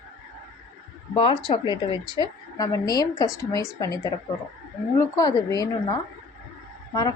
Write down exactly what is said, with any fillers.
பார் சாக்லேட்டை வச்சு நம்ம நேம் கஸ்டமைஸ் பண்ணி தர போகிறோம். உங்களுக்கும் அது வேணும்னா மறக்க